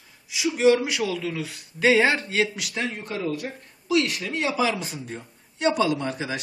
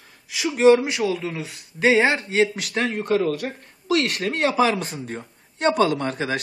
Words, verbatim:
Şu görmüş olduğunuz değer yetmişten yukarı olacak. Bu işlemi yapar mısın diyor. Yapalım arkadaşlar.